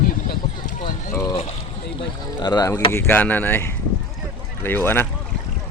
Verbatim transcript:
Oh. Tara, magkikikanan ay layuan na.